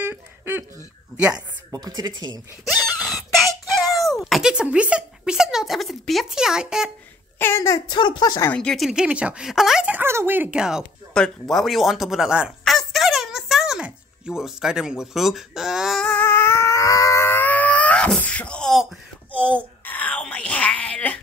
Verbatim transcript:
Yes, welcome to the team. Thank you! I did some recent recent notes ever since B F T I and, and the Total Plush Island Guillotine Gaming Show. Alliances are the way to go. But why were you on top of that ladder? I was skydiving with Solomon. You were skydiving with who? Uh, oh, oh, ow, my head.